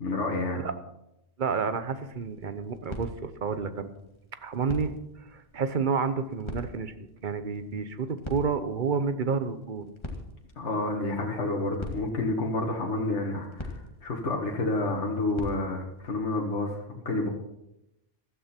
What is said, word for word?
من رأيي يعني. لا لا لا، انا حاسس ان يعني ممكن- بص بص هقول لك أنا. حماني تحس ان هو عنده فينومينال فينيشنج، يعني بي- بيشوط الكوره وهو مدي ظهره للجول. اه دي حاجة حلوة برضه، ممكن يكون برضه حماني يعني شفته قبل كده عنده فينومينال باص ممكن يبقى